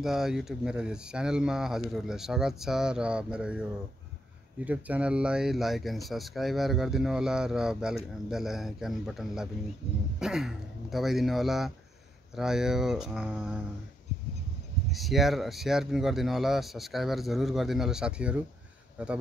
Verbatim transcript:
YouTube मेरो च्यानलमा हजुरहरूलाई स्वागत छ र मेरो यो युट्युब च्यानललाई लाइक एन्ड सब्स्क्राइबर गरिदिनु होला र बेल बेल आइकन बटनलाई पनि दबाइदिनु होला र यो शेयर शेयर पनि गरिदिनु होला, सब्स्क्राइबर जरुर गरिदिनु होला साथीहरु। र